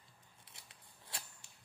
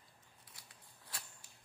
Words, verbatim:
(no speech)